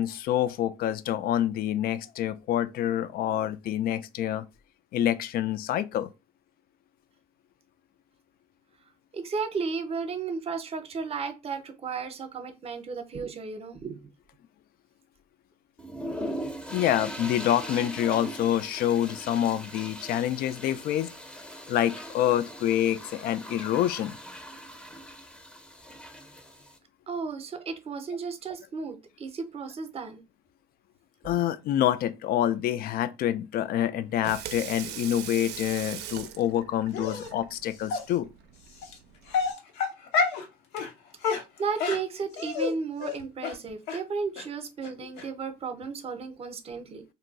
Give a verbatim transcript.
so focused on the next uh, quarter or the next uh, election cycle. Exactly, building infrastructure like that requires a commitment to the future, you know. Yeah, the documentary also showed some of the challenges they faced, like earthquakes and erosion. Oh, so it wasn't just a smooth, easy process then. Uh, not at all. They had to ad- uh, adapt and innovate uh, to overcome those obstacles too. That makes it even more impressive. They weren't just building, they were problem solving constantly.